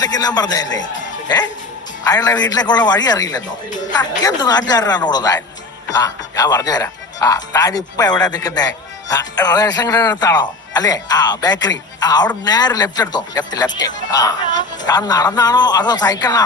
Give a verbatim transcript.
എല്ലാം പറഞ്ഞതല്ലേ? ഏ അയാളുടെ വീട്ടിലേക്കുള്ള വഴി അറിയില്ലെന്നോ? എന്ത് നാട്ടുകാരനാണോ താൻ? ആ ഞാൻ പറഞ്ഞുതരാം. ആ താൻ ഇപ്പൊ എവിടെ നിൽക്കുന്നേ? റേഷൻ കടയുടെ അടുത്താണോ? അല്ലേ? ആ ബേക്കറി. ആ അവിടെ നേരെ ലെഫ്റ്റ് എടുത്തോ. Left left. ആ താൻ നടന്നാണോ അതോ സൈക്കിളിനാണോ?